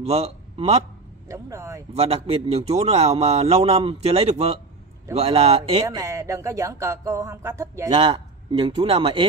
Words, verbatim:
Vợ mất. Đúng rồi. Và đặc biệt những chú nào mà lâu năm chưa lấy được vợ. Đúng gọi rồi. Là ế. Mà đừng có giỡn cợt, cô không có thích vậy. Dạ, những chú nào mà ế